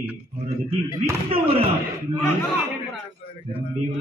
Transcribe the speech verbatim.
அவரது டீம் மீண்டும் ஒரு